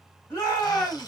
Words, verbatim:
No!